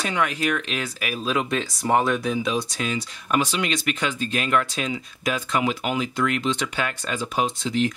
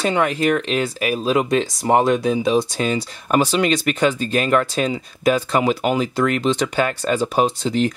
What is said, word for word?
tin right here is a little bit smaller than those tins. I'm assuming it's because the Gengar tin does come with only three booster packs as opposed to the